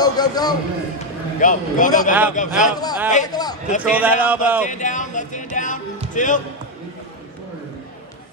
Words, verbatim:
Go, go, go. Go, go, go, go, go, go. Out, out. Hey, control that elbow. Left hand down, left hand down. Tilt.